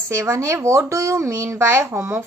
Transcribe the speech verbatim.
seven. What do you mean by homophily?